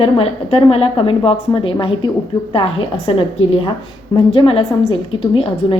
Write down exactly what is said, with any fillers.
तर मला तर मला कमेंट बॉक्समध्ये माहिती उपयुक्त आहे असं नक्की लिहा, म्हणजे मला समजेल की तुम्ही अजूनही